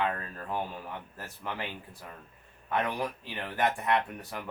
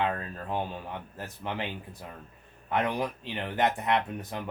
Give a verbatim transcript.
in their home. I, that's my main concern. I don't want, you know, that to happen to somebody.